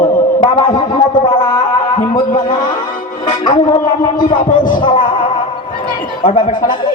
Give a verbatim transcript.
বাবা হিম্মত বালা হিম্মত বালা আমি বললাম কি বাপের শালা ওর বাপের শালা